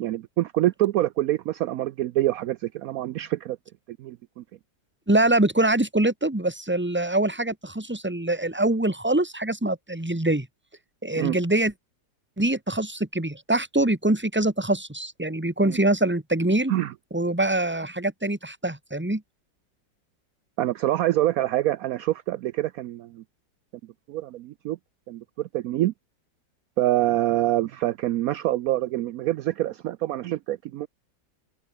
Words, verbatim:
يعني بتكون في كليه طب ولا كليه مثلا امراض جلديه وحاجات زي كده؟ انا ما عنديش فكره التجميل بيكون فين. لا لا بتكون عادي في كليه الطب، بس ال- اول حاجه التخصص ال- الاول خالص حاجه اسمها الجلديه. امم. الجلديه دي التخصص الكبير، تحته بيكون في كذا تخصص، يعني بيكون في مثلا التجميل وبقى حاجات تاني تحتها، فاهمني؟ انا بصراحه عايز اقول لك على حاجه. انا شفت قبل كده كان كان دكتور على اليوتيوب، كان دكتور تجميل. ف... فكان ما شاء الله راجل من غير ذكر اسماء طبعا عشان التاكيد.